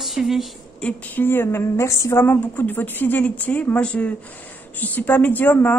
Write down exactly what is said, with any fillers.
suivi. Et puis, euh, merci vraiment beaucoup de votre fidélité. Moi, je je suis pas médium, hein.